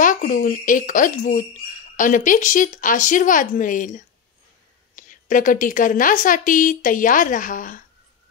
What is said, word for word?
देवाकडून एक अद्भुत अनपेक्षित आशीर्वाद मिळेल. प्रकटीकरणासाठी तयार रहा.